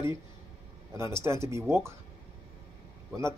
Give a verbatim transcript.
and understand to be woke. We're not